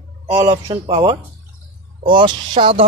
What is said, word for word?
all option পাওয়ার অসাধারণ